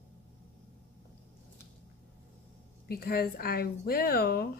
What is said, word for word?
because I will